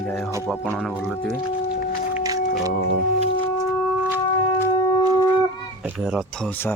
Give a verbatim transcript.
I Hope ଆପଣମାନେ ଭଲ ଥିବେ। ତ ଏବେ ରଥ ଓଷା